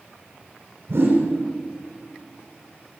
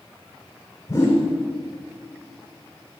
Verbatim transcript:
(no speech)